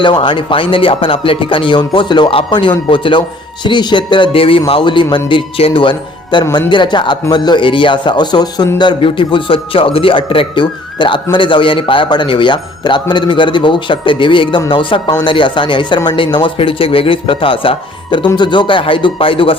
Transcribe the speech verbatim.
आणि फायनली आपण आपल्या ठिकाणी येऊन पोहोचलो. आपण येऊन पोहोचलो श्री क्षेत्र देवी माऊली मंदिर चेंदवन. तर मंदिराच्या आतमधलो एरिया असा असो सुंदर ब्युटिफुल स्वच्छ अगदी अट्रॅक्टिव्ह. तर आतमध्ये जाऊया आणि पाया पाडून येऊया. तर आतमध्ये तुम्ही गर्दी बघू शकता. देवी एकदम नवसाक पावणारी असा आणि हैसर मंडळी नवस फेडूची एक वेगळीच प्रथा असा. तर तुमचं जो काय हायदुख पायदुख